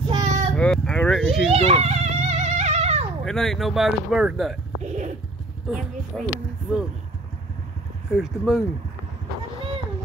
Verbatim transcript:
Uh, I reckon she's going. It ain't nobody's birthday. Oh, look, there's the moon.